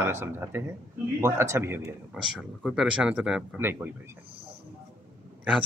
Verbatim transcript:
समझाते हैं, बहुत अच्छा बिहेवियर है। माशाल्लाह, कोई परेशानी तो नहीं आपको? नहीं, कोई परेशानी।